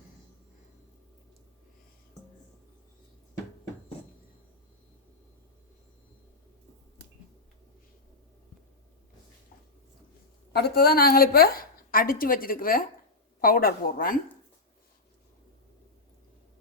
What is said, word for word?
அடுத்ததான் நாங்கள் இப்போ அடித்து வச்சிருக்கிற பவுடர் போடுறேன்.